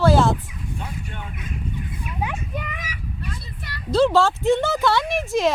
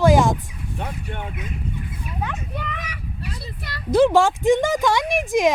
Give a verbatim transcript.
Hayat. Dur baktığında at anneciğim.